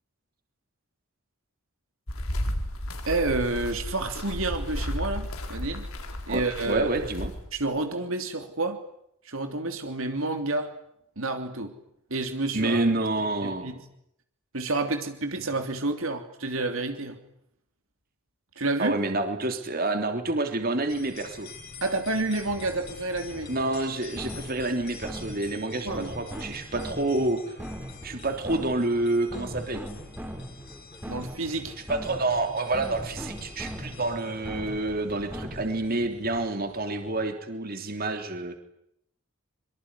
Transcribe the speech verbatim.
Eh, euh, je farfouillais un peu chez moi là, Adil, et Ouais, euh, ouais, ouais, dis-moi. je suis retombé sur quoi? Je suis retombé sur mes mangas Naruto. Et je me suis Mais rappelé de cette non. pépite. Je me suis rappelé de cette pépite, ça m'a fait chaud au cœur, hein. Je te dis la vérité, hein. Tu l'as Ah ouais, vu? mais Naruto, c'était- ah, Naruto, moi je l'ai vu en animé perso. Ah, t'as pas lu les mangas, t'as préféré l'animé. Non, j'ai j'ai préféré l'animé perso. Les, les mangas, je suis pas trop Pourquoi? accroché. Je suis pas trop. Je suis pas trop dans le. Comment ça s'appelle? Dans le Je suis physique. pas trop dans. Ouais, voilà, dans le physique. Je suis plus dans le. Dans les trucs animés, bien, on entend les voix et tout, les images. euh,